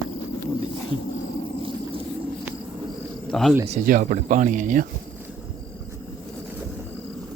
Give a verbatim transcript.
તો હાલે છે જો આપણે પાણી અહીંયા